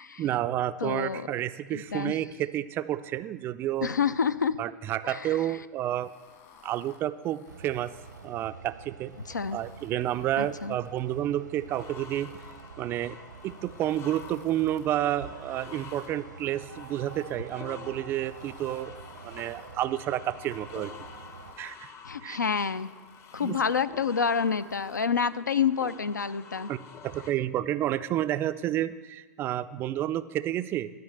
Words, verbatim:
না, আ তো তোমার রেসিপি এটা শুনেই খেতে ইচ্ছা করছে। যদিও আ ঢাকাতেও আ আলুটা খুব ফেমাস আ কাচ্চিতে। আচ্ছা, আর ইভেন আমরা আচ্ছা। আ বন্ধু-বান্ধবকে কাউকে যদি মানে একটু কম গুরুত্বপূর্ণ বা আ ইম্পোর্টেন্ট প্লেস বুঝাতে চাই, আমরা বলি যে, "তুই তো মানে আলু ছাড়া কাচ্চির মতো আরকি।" হ্যাঁ, খুব ভালো একটা উদাহরণ এটা। এ মানে এতটাই ইম্পোর্টেন্ট আলুটা। এতটাই ইম্পোর্টেন্ট। অনেক সময় দেখা যাচ্ছে যে, আ বন্ধু-বান্ধব খেতে গেছি